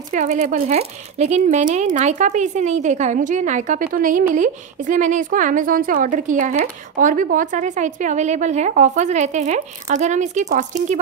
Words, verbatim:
पे अवेलेबल है, लेकिन मैंने नायका पे इसे नहीं देखा है, मुझे नायका पे तो नहीं मिली, इसलिए मैंने इसको अमेज़ॉन से ऑर्डर किया है। और भी बहुत सारे साइट्स पे अवेलेबल है, ऑफर्स रहते हैं। अगर हम इसकी कॉस्टिंग की